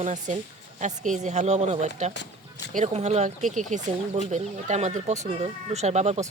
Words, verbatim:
কেমন আছেন? আজকে এই যে হালুয়া বানাবো একটা। এরকম হালুয়া কে কে খেয়েছেন বলবেন। এটা আমাদের পছন্দ, রুষার বাবার পছন্দ।